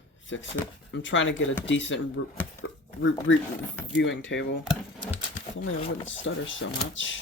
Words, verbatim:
fix it. I'm trying to get a decent re re re viewing table. If only I wouldn't stutter so much.